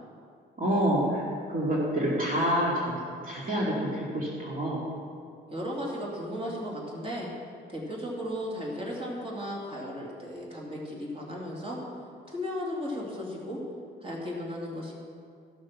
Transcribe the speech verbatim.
어 그것들을 다 좀 자세하게 좀 듣고 싶어. 여러 가지가 궁금하신 것 같은데, 대표적으로 달걀을 삶거나 가열할 때 단백질이 변하면서 투명하던 것이 없어지고 하얗게 변하는 것이